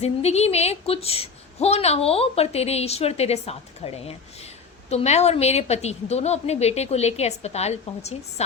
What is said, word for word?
जिंदगी में कुछ हो ना हो पर तेरे ईश्वर तेरे साथ खड़े हैं। तो मैं और मेरे पति दोनों अपने बेटे को लेके अस्पताल पहुंचे।